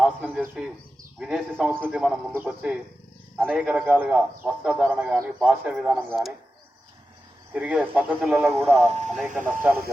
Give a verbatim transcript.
నాశనం చేసి విదేశీ సంస్కృతి మనం ముందుకొచ్చి అనేక రకాలుగా వస్త్రధారణ కానీ భాషా విధానం కానీ తిరిగే పద్ధతులలో కూడా అనేక నష్టాలు